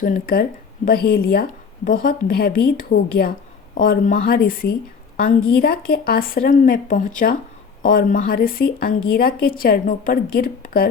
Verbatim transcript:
सुनकर बहेलिया बहुत भयभीत हो गया और महर्षि अंगिरा के आश्रम में पहुंचा और महर्षि अंगिरा के चरणों पर गिरकर